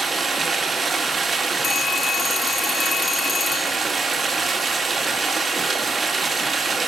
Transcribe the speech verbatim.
(no speech)